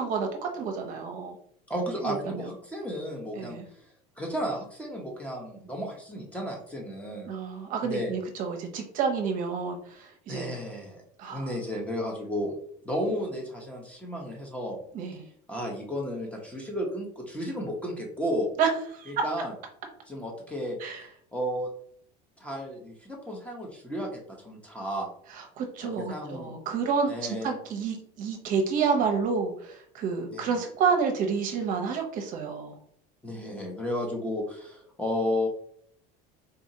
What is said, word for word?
거나 똑같은 거잖아요. 어 그죠. 아 근데 뭐 얘기하면. 학생은 뭐 그냥 예. 그렇잖아요. 학생은 뭐 그냥 넘어갈 수는 있잖아요, 학생은. 아. 아 근데 근데 이게 그쵸. 이제 직장인이면 이제 네. 근데 아. 이제 그래 가지고 너무 내 자신한테 실망을 해서 네. '아 이거는 일단 주식을 끊고' 주식은 못 끊겠고 일단 좀 어떻게 어 잘 이 '휴대폰 사용을 줄여야겠다 점차.' 그렇게 그쵸, 생각을 그쵸. 그런 네. 진짜 이 이 계기야말로 그 그런 네. 습관을 들이실 만하셨겠어요. 네. 그래 가지고 어